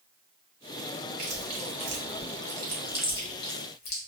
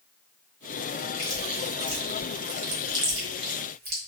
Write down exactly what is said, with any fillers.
(no speech)